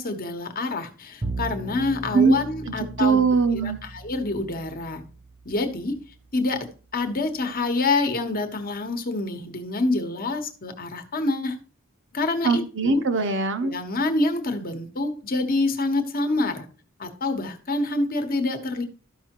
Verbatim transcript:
Segala arah karena Mmm, awan begitu. atau butiran air di udara. Jadi, tidak ada cahaya yang datang langsung nih dengan jelas ke arah tanah. Karena Oke, itu, kebayang. bayangan yang terbentuk jadi sangat samar atau bahkan hampir tidak terlihat.